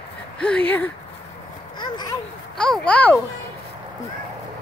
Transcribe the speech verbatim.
Oh, yeah. Oh, whoa.